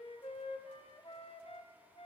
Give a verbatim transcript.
(no speech)